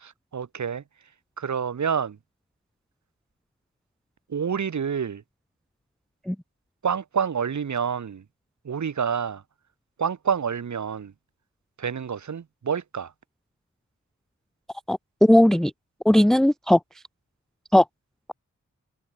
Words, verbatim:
오케이. 그러면 오리를 음, 꽝꽝 얼리면 오리가 꽝꽝 얼면 되는 것은 뭘까? 오리. 오리는 덕, 덕.